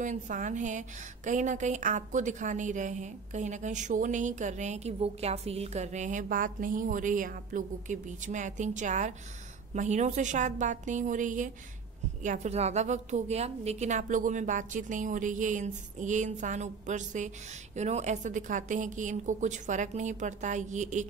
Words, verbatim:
जो इंसान हैं कहीं ना कहीं आपको दिखा नहीं रहे हैं, कहीं ना कहीं शो नहीं कर रहे हैं कि वो क्या फील कर रहे हैं, बात नहीं हो रही है आप लोगों के बीच में। आई थिंक चार महीनों से शायद बात नहीं हो रही है या फिर ज्यादा वक्त हो गया, लेकिन आप लोगों में बातचीत नहीं हो रही है। इंस, ये इंसान ऊपर से यू नो ऐसा दिखाते हैं कि इनको कुछ फर्क नहीं पड़ता, ये एक